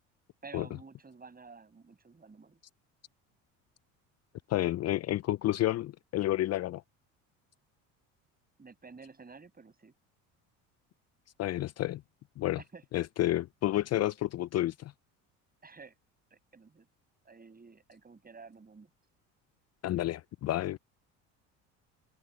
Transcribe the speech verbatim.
pero Bueno, muchos van a, muchos van a morir. está bien. En, en conclusión, el gorila ganó. Depende del escenario, pero sí. Está bien, está bien. Bueno, este, pues muchas gracias por tu punto de vista. Entonces, ahí, ahí como quiera nos vemos. Ándale, bye.